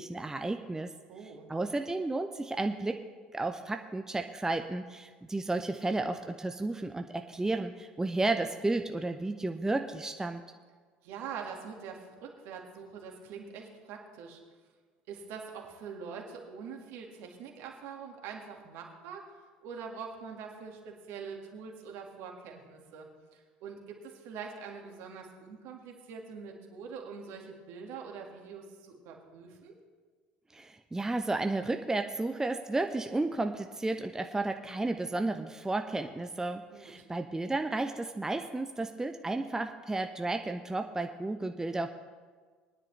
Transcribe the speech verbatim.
Ereignis. Außerdem lohnt sich ein Blick auf Faktencheck-Seiten, die solche Fälle oft untersuchen und erklären, woher das Bild oder Video wirklich stammt. Ja, das mit der F Rückwärtssuche, das klingt echt praktisch. Ist das auch für Leute ohne viel Technikerfahrung einfach machbar oder braucht man dafür spezielle Tools oder Vorkenntnisse? Und gibt es vielleicht eine besonders unkomplizierte Methode, um solche Bilder oder Videos zu überprüfen? Ja, so eine Rückwärtssuche ist wirklich unkompliziert und erfordert keine besonderen Vorkenntnisse. Gut. Bei Bildern reicht es meistens, das Bild einfach per Drag and Drop bei Google Bilder